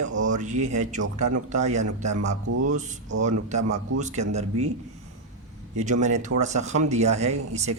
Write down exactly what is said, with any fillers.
और ये है चौखटा नुक्ता या नुक्ता माकूस, और नुक्ता माकूस के अंदर भी ये जो मैंने थोड़ा सा खम दिया है इसे